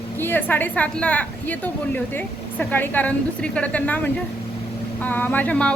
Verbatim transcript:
की साडेसातला येतो बोलले होते सकाळी, कारण दुसरीकडे त्यांना म्हणजे माझ्या माव